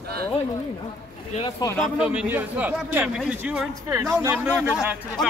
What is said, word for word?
Oh, you know. Yeah, that's fine. I'm filming you as well. Yeah, because you were interfering. No, no, no, no. I'm